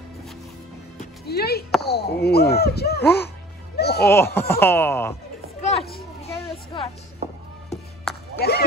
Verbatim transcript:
Yay! Oh, oh, Josh. No. Oh. Scotch. You got a scotch. Yes.